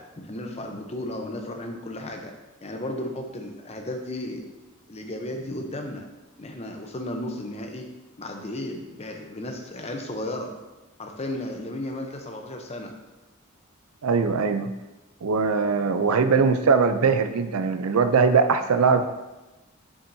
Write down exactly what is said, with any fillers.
نرفع البطوله ونفرح ونعمل كل حاجه، يعني برضو نحط الاهداف دي الايجابيات دي قدامنا، ان احنا وصلنا لنص النهائي معديين بناس عيال صغيره، عارفين لامين يامال ده سبعتاشر سنه. ايوه ايوه و... وهيبقى له مستقبل باهر جدا، الواد ده هيبقى احسن لاعب